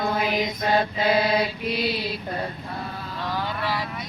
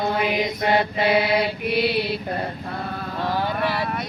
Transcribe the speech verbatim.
सत्य की कथा।